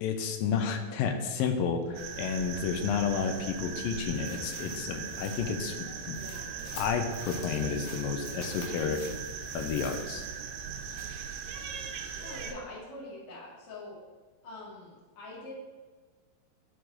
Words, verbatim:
It's not that simple, and there's not a lot of people teaching it. It's it's uh, I think it's I proclaim it as the most esoteric of the arts. No, yeah, I totally get that. So, um, I did